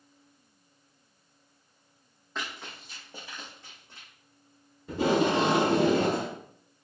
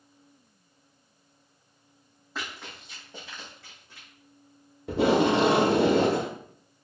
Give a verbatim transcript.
(no speech)